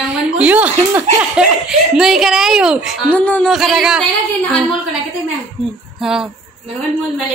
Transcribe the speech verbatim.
यो नहीं करायो no no no करेगा अनमोल को लेके थे मैं हाँ